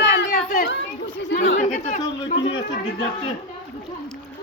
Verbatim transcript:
আছে